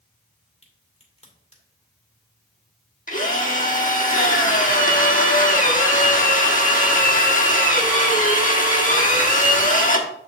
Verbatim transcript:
(no speech)